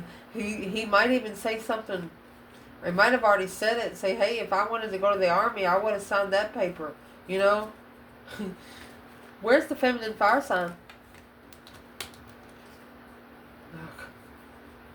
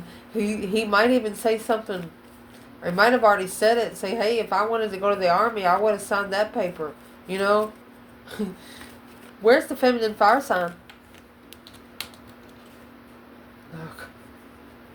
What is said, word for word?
He, he might even say something. He might have already said it. Say, hey, if I wanted to go to the army, I would have signed that paper. You know? Where's the feminine fire sign?